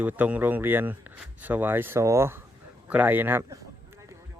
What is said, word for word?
อยู่ตรงโรงเรียนสวายโสไกรนะครับ